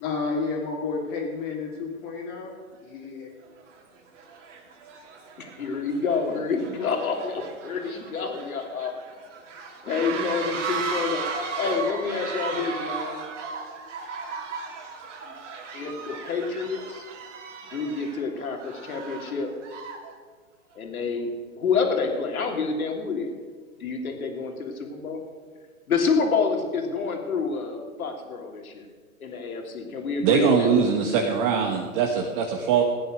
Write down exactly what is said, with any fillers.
Uh, yeah, my boy Peyton Manning two point oh. Yeah. Here we go, here we go, here we go, y'all. Peyton Manning two point oh. Hey, let me ask y'all this, man. If the Patriots do get to the conference championship and they, whoever they play, I don't give a damn who it is, do you think they're going to the Super Bowl? The Super Bowl is, is going through uh, Foxborough this year in the A F C. Can we agree? They're going to lose in the second round. That's a, that's a fault.